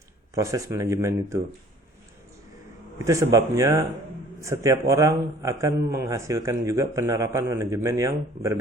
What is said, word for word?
proses manajemen itu. Itu sebabnya setiap orang akan menghasilkan juga penerapan manajemen yang berbeda.